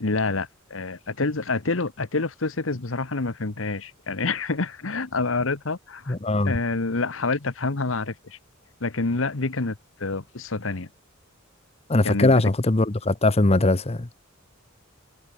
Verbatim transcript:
لا لا اتيلز اتيلو اتيلو في تو سيتيز بصراحه انا ما فهمتهاش يعني. انا قريتها. اه. آه، لا حاولت افهمها ما عرفتش. لكن لا دي كانت آه، قصه تانية. انا كانت فاكرها عشان بتك... خاطر برضه خدتها في المدرسة يعني.